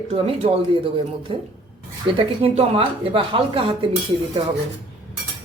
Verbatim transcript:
একটু আমি জল দিয়ে দেবো এর মধ্যে। এটাকে কিন্তু আমার এবার হালকা হাতে মিশিয়ে দিতে হবে।